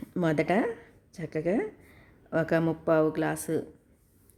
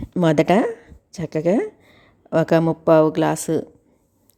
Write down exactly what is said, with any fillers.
మొదట చక్కగా ఒక ముప్పావు గ్లాసు